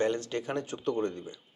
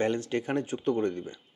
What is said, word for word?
ব্যালেন্সটি এখানে যুক্ত করে দিবে।